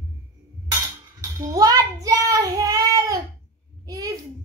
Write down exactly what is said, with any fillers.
What the hell is